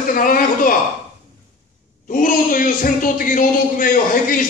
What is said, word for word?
ならないことは、労働という戦闘的労働組合を背景に